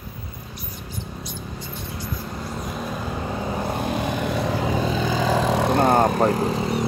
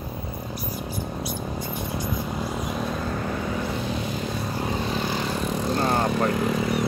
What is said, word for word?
Ito na apa itu?